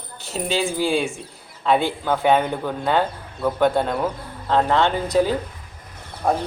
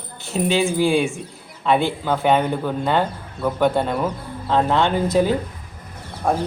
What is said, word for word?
కిందేసి మీదేసి. అది మా ఫ్యామిలీకి ఉన్న గొప్పతనము. నా నుంచి